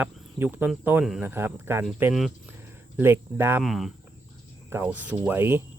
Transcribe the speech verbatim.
ยุคต้นๆนะครับกันเป็นเหล็กดำเก่าสวย